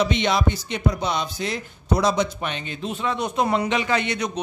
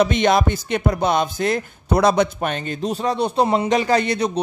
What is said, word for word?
तभी आप इसके प्रभाव से थोड़ा बच पाएंगे। दूसरा दोस्तों, मंगल का ये जो